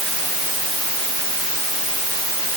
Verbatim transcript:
(no speech)